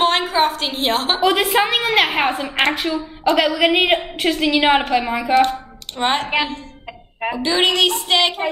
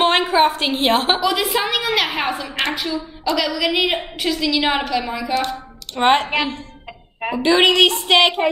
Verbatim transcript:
Minecrafting here. Oh, there's something on that house. Some actual. Okay, we're gonna need. Tristan, you know how to play Minecraft, right? Yeah. We're building these staircases.